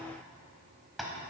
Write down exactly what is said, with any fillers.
(no speech)